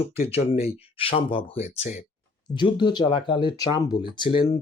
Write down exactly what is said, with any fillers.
চুক্তির জন্যই সম্ভব হয়েছে। যুদ্ধ চলাকালে ট্রাম্প বলেছিলেন,